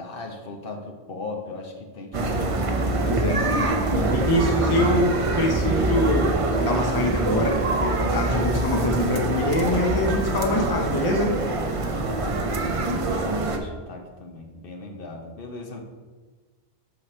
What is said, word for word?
voltado pro pop, eu acho que tem que... E isso eu preciso dar uma saída agora, a gente buscar uma coisa pra comer e aí a gente fala mais tarde, beleza? Vou jantar aqui também, bem lembrado. Beleza.